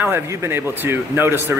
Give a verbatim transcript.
How have you been able to notice the